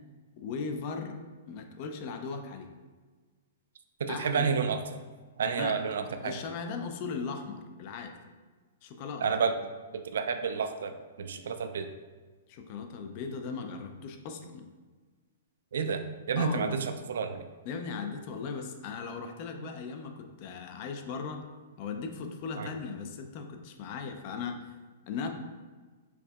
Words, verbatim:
ويفر ما تقولش لعدوك عليه. كنت بتحب انهي لون اكتر؟ انهي لون اكتر حاجه؟ الشمعدان اصول الاحمر العادي، شوكولاته. انا بقى كنت بحب الاخضر بالشوكولاته البيضاء. الشوكولاته البيضاء ده ما جربتوش اصلا. ايه ده يا ابني، انت ما اه عدتش على الطفوله ولا ايه؟ يا ابني عديت والله، بس انا لو رحت لك بقى ايام ما كنت عايش بره اوديك في طفوله اه. تانية، بس انت ما كنتش معايا. فانا انا